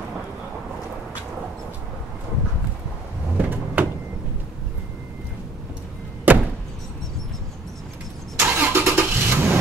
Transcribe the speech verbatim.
(no speech)